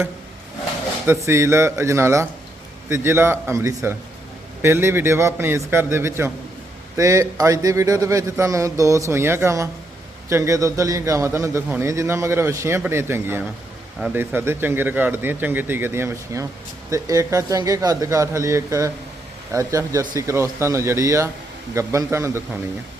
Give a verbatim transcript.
ਤਹਿਸੀਲ ਅਜਨਾਲਾ ਤੇ ਜ਼ਿਲ੍ਹਾ ਅੰਮ੍ਰਿਤਸਰ। ਪਹਿਲੀ ਵੀਡੀਓ ਵਾ ਆਪਣੀ ਇਸ ਘਰ ਦੇ ਵਿੱਚੋਂ ਤੇ ਅੱਜ ਦੀ ਵੀਡੀਓ ਦੇ ਵਿੱਚ ਤੁਹਾਨੂੰ ਦੋ ਸੂਈਆਂ ਗਾਵਾਂ ਚੰਗੇ ਦੁੱਧ ਵਾਲੀਆਂ ਗਾਵਾਂ ਤੁਹਾਨੂੰ ਦਿਖਾਉਣੀਆਂ, ਜਿਨ੍ਹਾਂ ਮਗਰ ਵੱਛੀਆਂ ਬੜੀਆਂ ਚੰਗੀਆਂ ਵਾ। ਆ ਦੇਖ ਸਕਦੇ ਚੰਗੇ ਰਿਕਾਰਡ ਦੀਆਂ ਚੰਗੇ ਟੀਕੇ ਦੀਆਂ ਵੱਛੀਆਂ ਤੇ ਇੱਕ ਆ ਚੰਗੇ ਕੱਦ ਕਾਠ ਵਾਲੀ ਇੱਕ ਐਚ ਐਫ ਜਰਸੀ ਕ੍ਰੋਸ ਤੁਹਾਨੂੰ ਜਿਹੜੀ ਆ ਗੱਬਨ ਤੁਹਾਨੂੰ ਦਿਖਾਉਣੀ ਆ।